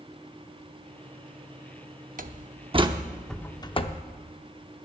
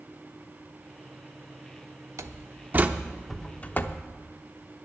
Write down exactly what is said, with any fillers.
(no speech)